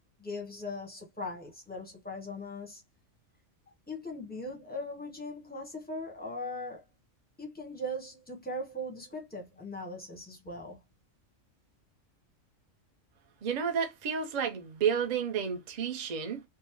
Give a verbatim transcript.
gives a surprise, little surprise on us. You can build a regime classifier, or you can just do careful descriptive analysis as well. You know, that feels like building the intuition